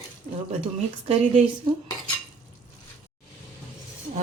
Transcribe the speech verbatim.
હવે બધું મિક્સ કરી દઈશું.